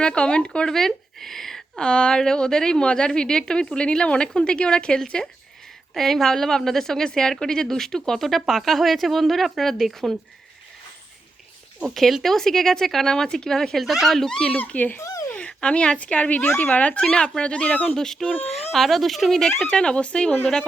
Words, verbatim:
আপনারা কমেন্ট করবেন। আর ওদের এই মজার ভিডিও একটু আমি তুলে নিলাম, অনেকক্ষণ থেকে ওরা খেলছে, তাই আমি ভাবলাম আপনাদের সঙ্গে শেয়ার করি যে দুষ্টু কতটা পাকা হয়েছে বন্ধুরা। আপনারা দেখুন, ও খেলতেও শিখে গেছে, কানামাছি কীভাবে খেলতে, তাও লুকিয়ে লুকিয়ে। আমি আজকে আর ভিডিওটি বাড়াচ্ছি না। আপনারা যদি এরকম দুষ্টুর আরও দুষ্টুমি দেখতে চান অবশ্যই বন্ধুরা